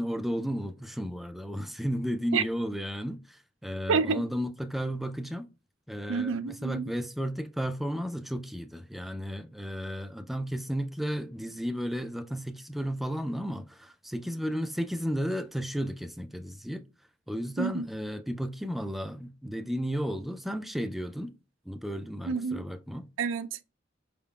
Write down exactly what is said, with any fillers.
Orada olduğunu unutmuşum bu arada. O senin dediğin iyi oldu yani. Ee, ona da mutlaka bir bakacağım. Ee, Hı hı, hı Mesela bak hı. Westworld'teki performans da çok iyiydi. Yani e, adam kesinlikle diziyi böyle zaten sekiz bölüm falandı ama sekiz bölümün sekizinde de taşıyordu kesinlikle diziyi. O Hı hı, yüzden e, bir bakayım valla dediğin iyi oldu. Sen bir şey diyordun. Bunu böldüm hı ben hı. kusura bakma. Evet.